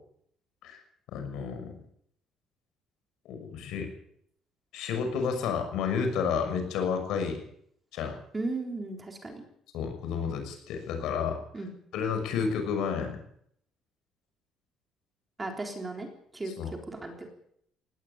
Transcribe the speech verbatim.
あの、おし仕事がさ、まあ言うたらめっちゃ若いじゃん。うーん、確かに。そう、子供たちって。だから、うん。それの究極版やね。あ、私のね、究極そ版って。